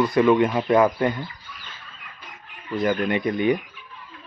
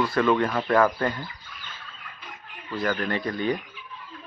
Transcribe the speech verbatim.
दूर से लोग यहाँ पे आते हैं पूजा देने के लिए।